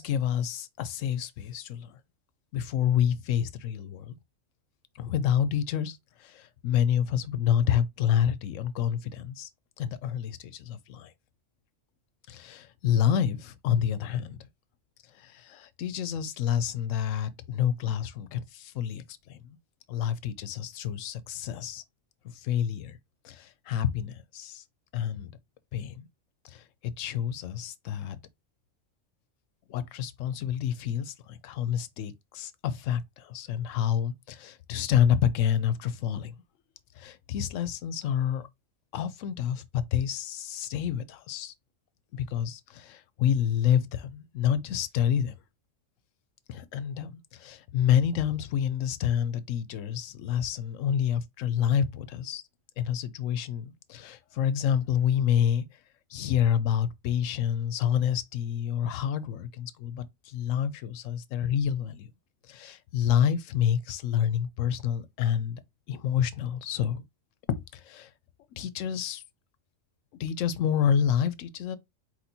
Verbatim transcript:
give us a safe space to learn before we face the real world. Without teachers, many of us would not have clarity on confidence in the early stages of life. Life, on the other hand, teaches us lesson that no classroom can fully explain. Life teaches us through success, through failure, happiness, and pain. It shows us that what responsibility feels like, how mistakes affect us, and how to stand up again after falling. These lessons are often tough, but they stay with us because we live them, not just study them. And um, many times we understand the teacher's lesson only after life put us in a situation. For example, we may hear about patience, honesty, or hard work in school, but life shows us their real value. Life makes learning personal and emotional. So teachers teach us more, or life teaches us